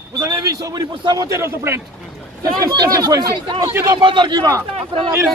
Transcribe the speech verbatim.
Vous avez vu, ils sont venus pour saboter notre plainte. Qu'est-ce qu'il faut ici? Donc ils n'ont pas d'argument.